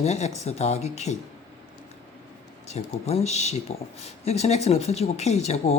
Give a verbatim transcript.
x 더하기 k 제곱은 십오. 여기서는 x는 없어지고 k 제곱